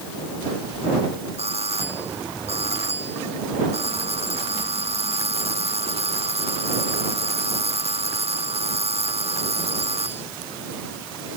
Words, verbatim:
(no speech)